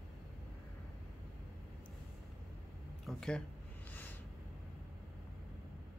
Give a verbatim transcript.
Okay.